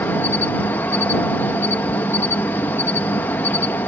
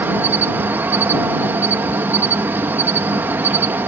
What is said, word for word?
(no speech)